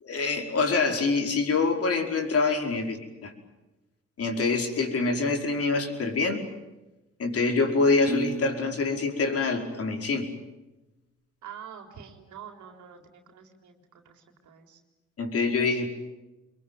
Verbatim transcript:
Eh, o sea, si, si yo, por ejemplo, entraba a ingeniería física y entonces el primer semestre me iba súper bien, entonces yo podía solicitar transferencia interna al- a medicina. Ah, ok. No, no, no, no tenía conocimiento con respecto a eso. Entonces yo dije,